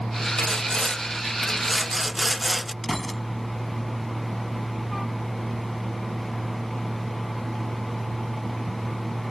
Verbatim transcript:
(no speech)